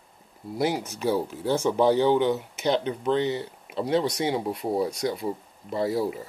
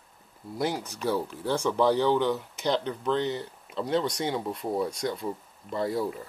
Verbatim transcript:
Lynx Goby. That's a biota captive bred. I've never seen them before except for biota.